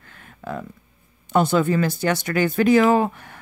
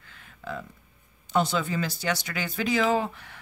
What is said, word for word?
Um, also, if you missed yesterday's video,